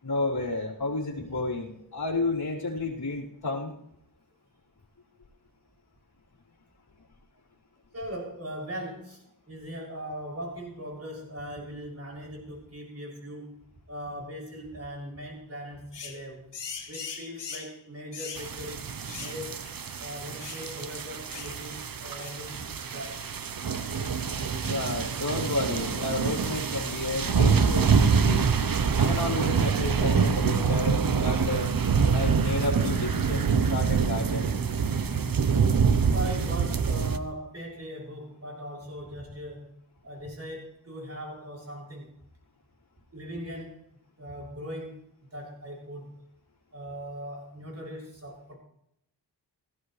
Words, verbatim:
No way. How is it going? Are you naturally green thumb? Uh, uh, well, is a uh, work in progress. I will manage to keep a few uh, basil and main planets alive, which feels like major victory. May uh, eventually together looking uh, looking back. Yeah, don't worry. I wrote my career. I'm always excited started and I made up to this started gardening. I got uh, partly a book, but also just uh, uh, decide to have uh, something living and uh, growing that I could uh, nurture it.